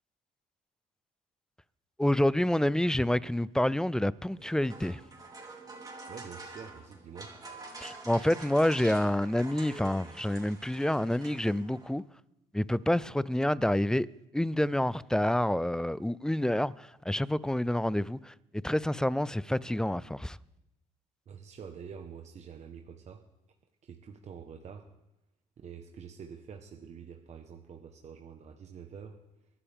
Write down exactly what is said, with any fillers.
Aujourd'hui, mon ami, j'aimerais que nous parlions de la ponctualité. Ouais, bien sûr, vas-y, dis-moi. En fait, moi, j'ai un ami, enfin, j'en ai même plusieurs, un ami que j'aime beaucoup, mais il peut pas se retenir d'arriver une demi-heure en retard euh, ou une heure à chaque fois qu'on lui donne rendez-vous. Et très sincèrement, c'est fatigant à force. Bien sûr, d'ailleurs, moi aussi j'ai un ami comme ça, qui est tout le temps en retard. Et ce que j'essaie de faire, c'est de lui dire, par exemple, on va se rejoindre à dix-neuf heures.